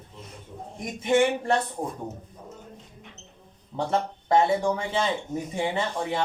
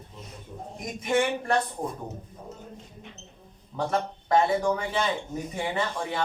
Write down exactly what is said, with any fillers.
ethane plus O two, मतलब पहले दो में क्या है मीथेन है और यहाँ